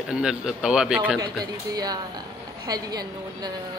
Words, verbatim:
أن الطوابع كانت الجديدة حاليا